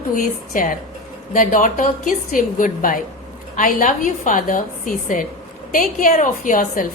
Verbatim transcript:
to his chair. The daughter kissed him goodbye. "I love you, father," she said. "Take care of yourself